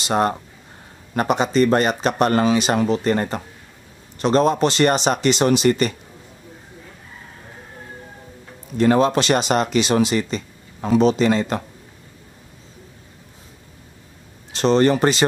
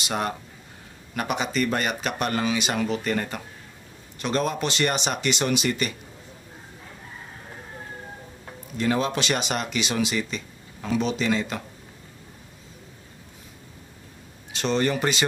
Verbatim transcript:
sa napakatibay at kapal ng isang bote na ito. So gawa po siya sa Quezon City. Ginawa po siya sa Quezon City ang bote na ito. So yung presyo